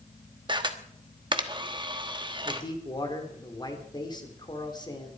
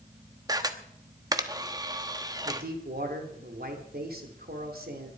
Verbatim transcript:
The deep water, the white face of coral sand